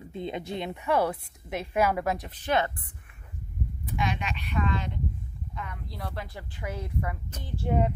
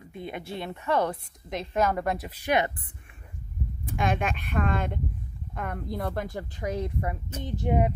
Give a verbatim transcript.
the Aegean coast, they found a bunch of ships uh, that had, um, you know, a bunch of trade from Egypt,